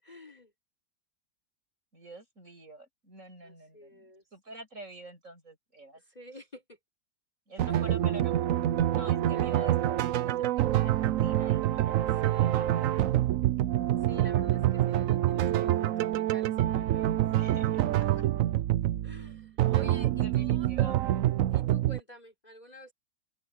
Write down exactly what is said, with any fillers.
Dios mío. No, no, no, Así no, no. es. Súper atrevido entonces eras. Sí. Eso fue lo que le cambió. No, es que vio después mucha cultura latina y Sí. Sí, la verdad es que sí, los latinos somos muy tropicales y muy bellos. Oye, ¿y tú? definitivamente. Y tú cuéntame, ¿alguna vez